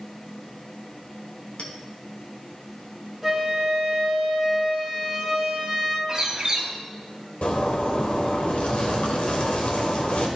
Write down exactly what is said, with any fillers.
(no speech)